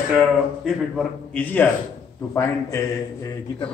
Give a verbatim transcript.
Uh, if it were easier to find a, a GitHub